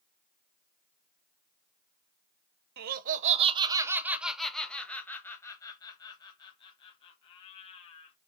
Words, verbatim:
(no speech)